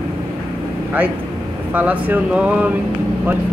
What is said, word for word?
Aí fala seu nome, pode